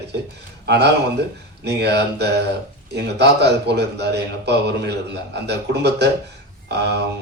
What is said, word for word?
ஆனாலும் வந்து நீங்கள் அந்த எங்கள் தாத்தா அது போல் இருந்தார், எங்கள் அப்பா வறுமையில் இருந்தாங்க, அந்த குடும்பத்தை